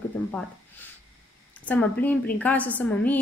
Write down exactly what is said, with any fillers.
cât în pat. Să mă plimb prin casă, să mă mir.